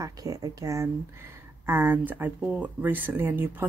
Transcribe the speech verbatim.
packet again, and I bought recently a new pot